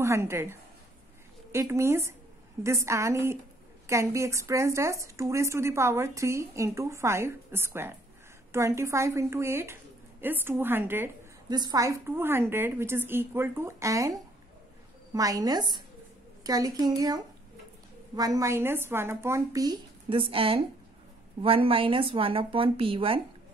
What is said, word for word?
two hundred. It means this n can be expressed as two raised to the power three into five square. twenty-five into eight is two hundred. This five two hundred which is equal to n minus, क्या लिखेंगे हम, one minus one upon p, this n, one minus one upon p one